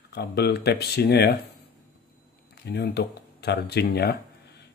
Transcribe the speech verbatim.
kabel Type C nya ya. Ini untuk chargingnya.